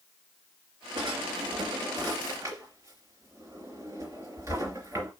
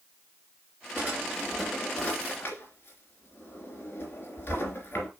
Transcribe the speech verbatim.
(no speech)